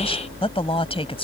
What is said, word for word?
Let the law take its